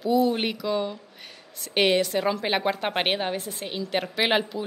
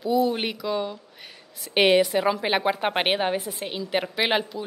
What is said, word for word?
público, eh, se rompe la cuarta pared, a veces se interpela al público.